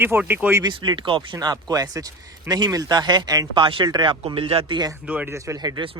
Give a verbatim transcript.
Forty कोई भी split का ऑप्शन आपको ऐसे नहीं मिलता है। एंड पार्शियल ट्रे आपको मिल जाती है, दो एडजस्टेबल हेडरेस्ट